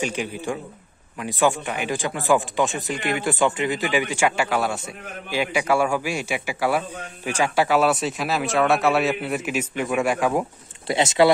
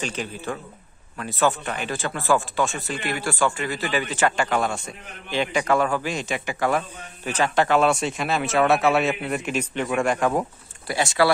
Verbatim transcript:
সিল্কের ভিতর, মানে সফটটা, এটা হচ্ছে আপনার সফট তসর সিল্কের ভিতর, সফটের ভিতর। এটার ভিতরে চারটা কালার আছে, এই একটা কালার হবে, এটা একটা কালার, তো এই চারটা কালার আছে এখানে। আমি চারটা কালারই আপনাদেরকে ডিসপ্লে করে দেখাবো। তো অ্যাশ কালার